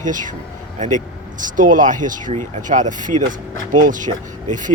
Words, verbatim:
history, and they stole our history and try to feed us bullshit. They feed